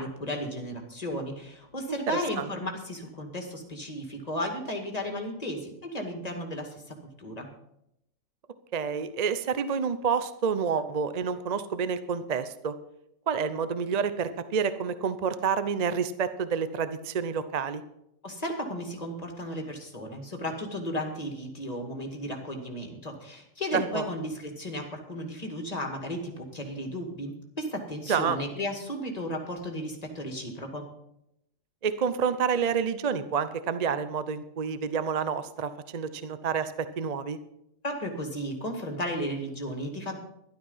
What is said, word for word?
oppure alle generazioni. Osservare e Interessante. informarsi sul contesto specifico aiuta a evitare malintesi anche all'interno della stessa cultura. Okay, e se arrivo in un posto nuovo e non conosco bene il contesto, qual è il modo migliore per capire come comportarmi nel rispetto delle tradizioni locali? Osserva come si comportano le persone, soprattutto durante i riti o momenti di raccoglimento. Chiedere poi con D'accordo. discrezione a qualcuno di fiducia magari ti può chiarire i dubbi. Questa Già. attenzione crea subito un rapporto di rispetto reciproco. E confrontare le religioni può anche cambiare il modo in cui vediamo la nostra, facendoci notare aspetti nuovi? Proprio così, confrontare le religioni ti fa